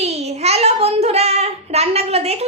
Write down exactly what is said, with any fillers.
Hello বন্ধুরা, রান্নাগুলো দেখলাম।